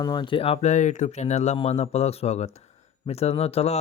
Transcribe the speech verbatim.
मित्रांनो आपल्या यूट्यूब चॅनलला मनपूर्वक स्वागत. मित्रांनो चला